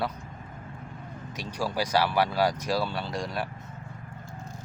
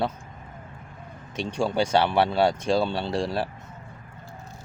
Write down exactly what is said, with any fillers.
เนาะทิ้งช่วงไปสามวันก็เชื้อกำลังเดินแล้ว